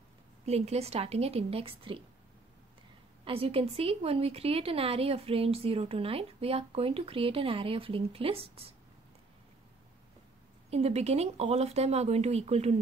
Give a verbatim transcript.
linked list starting at index three. As you can see, when we create an array of range zero to nine, we are going to create an array of linked lists. In the beginning, all of them are going to equal to